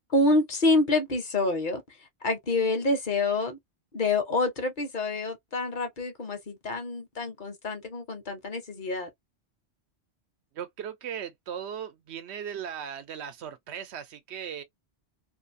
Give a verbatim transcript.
un simple episodio, activé el deseo de otro episodio tan rápido y como así tan, tan constante, como con tanta necesidad. Yo creo que todo viene de la de la sorpresa, así que